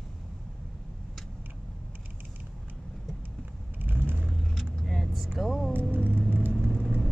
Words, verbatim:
Let's go.